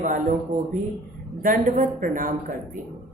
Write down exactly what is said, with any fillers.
वालों को भी दंडवत प्रणाम करती हूँ।